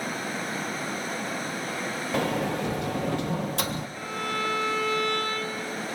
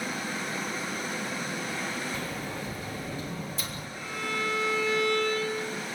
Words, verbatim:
(no speech)